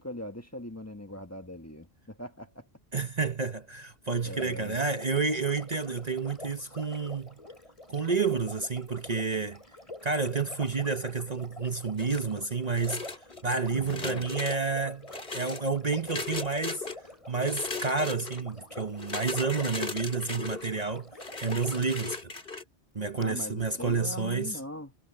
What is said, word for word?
Ali, ó, deixa ali meu neném guardado ali. Pode crer, cara. É, eu, eu entendo, eu tenho muito isso com, com livros, assim, porque, cara, eu tento fugir dessa questão do consumismo, assim, mas dar livro pra mim é, é, o- é o bem que eu tenho mais, mais caro, assim, que eu mais amo na minha vida, assim, de material, é meus livros, cara. Minha cole, Ah, mas não minhas tem drama aí coleções. não.